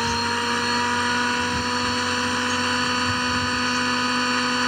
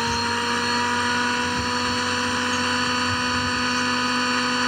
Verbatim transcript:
(no speech)